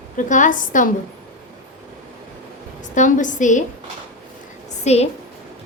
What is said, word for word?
प्रकाश स्तंभ, स्तंभ से से